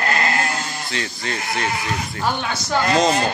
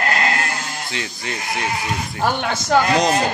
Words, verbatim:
زيد زيد زيد زيد زيد مومو